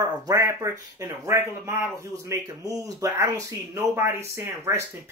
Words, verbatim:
a rapper and a regular model. He was making moves, but I don't see nobody saying rest in peace.